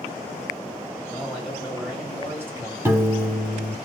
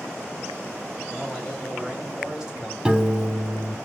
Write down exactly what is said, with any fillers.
Well, I don't know where any more is to come.